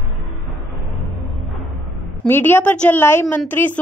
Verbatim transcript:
media पर चल live मंत्री